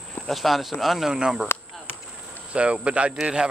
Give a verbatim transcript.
That's fine. It's an unknown number. Oh. So, but I did have